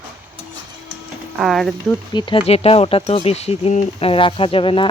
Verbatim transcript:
আর দুধ পিঠা যেটা, ওটা তো বেশি দিন রাখা যাবে না,